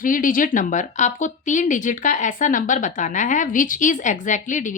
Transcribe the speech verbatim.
three digit number, आपको तीन digit का ऐसा नंबर बताना है विच इज़ एग्जैक्टली